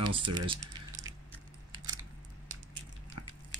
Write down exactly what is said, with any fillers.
else there is.